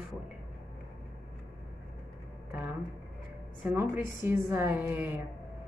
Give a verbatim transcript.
folha, tá? Você não precisa é,